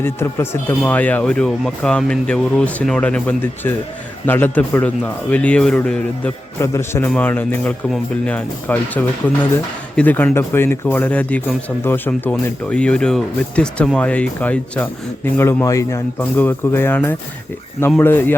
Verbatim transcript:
ചരിത്രപ്രസിദ്ധമായ ഒരു മക്കാമിൻ്റെ ഉറൂസിനോടനുബന്ധിച്ച് നടത്തപ്പെടുന്ന വലിയവരുടെ ഒരു പ്രദർശനമാണ് നിങ്ങൾക്ക് മുമ്പിൽ ഞാൻ കാഴ്ചവെക്കുന്നത്. ഇത് കണ്ടപ്പോൾ എനിക്ക് വളരെയധികം സന്തോഷം തോന്നിട്ടോ. ഈ ഒരു വ്യത്യസ്തമായ ഈ കാഴ്ച നിങ്ങളുമായി ഞാൻ പങ്കുവെക്കുകയാണ്. നമ്മൾ